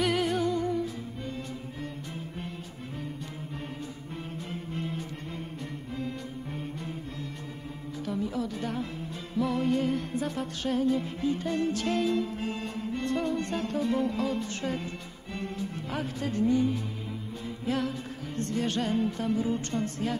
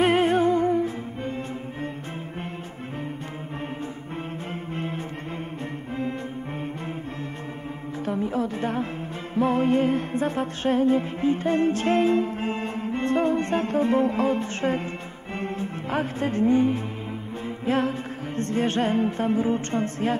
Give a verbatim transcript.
Kto mi odda moje zapatrzenie i ten cień, co za tobą odszedł? Ach, te dni, jak zwierzęta mrucząc, jak